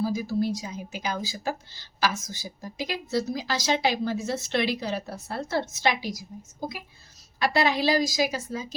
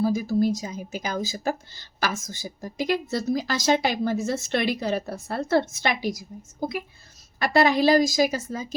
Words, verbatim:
मध्ये तुम्ही जे आहे ते काय होऊ शकतात, पास होऊ शकतात. ठीक आहे, जर तुम्ही अशा टाईपमध्ये जर स्टडी करत असाल तर स्ट्रॅटेजी वाईज. ओके, आता राहिला विषय कसला की